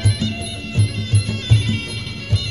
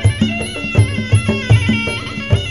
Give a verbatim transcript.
(no speech)